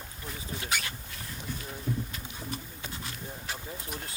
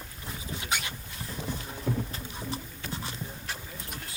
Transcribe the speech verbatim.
Okay, so we'll just